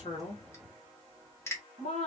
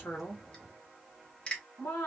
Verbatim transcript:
turtle. Come on.